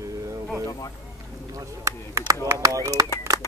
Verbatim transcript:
Bra, Mark. Bra, Mark.